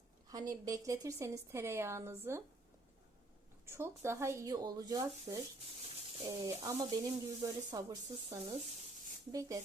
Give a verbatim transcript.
hani bekletirseniz tereyağınızı çok daha iyi olacaktır. Ee, ama benim gibi böyle sabırsızsanız beklet.